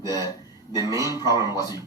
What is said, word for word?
The the main problem was